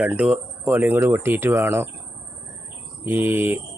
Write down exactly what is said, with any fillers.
രണ്ട് ഓലയും കൂടി വെട്ടിയിട്ട് വേണം ഈ